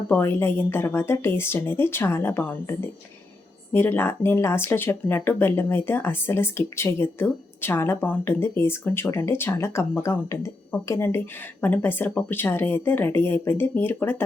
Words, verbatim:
Boil అయిన తర్వాత taste అనేది చాలా బాగుంటుంది. మీరు లా నేను లాస్ట్లో చెప్పినట్టు బెల్లం అయితే అస్సలు స్కిప్ చేయొద్దు, చాలా బాగుంటుంది. వేసుకొని చూడండి, చాలా కమ్మగా ఉంటుంది. ఓకేనండి, మనం పెసరపప్పు చారు అయితే రెడీ అయిపోయింది. మీరు కూడా